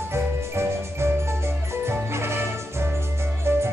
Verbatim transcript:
(no speech)